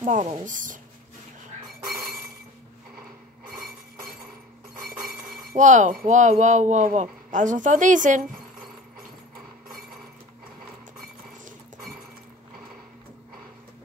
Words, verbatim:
bottles. Whoa, whoa, whoa, whoa, whoa. Might as well throw these in.